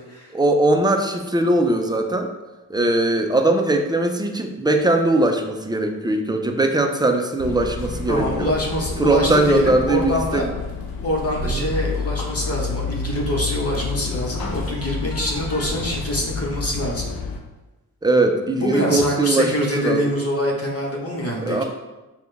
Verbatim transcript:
O onlar şifreli oluyor zaten. Ee, adamın hacklemesi için backend'e ulaşması gerekiyor ilk önce. Backend servisine ulaşması tamam, gerekiyor. Ulaşması, Front'tan gönderdiği bir istek. Oradan da şeye ulaşması lazım. O ilgili dosyaya ulaşması lazım. O girmek için de dosyanın şifresini kırması lazım. Evet. Bu mu yani cyber security dediğimiz olay temelde bu mu yani? Ya.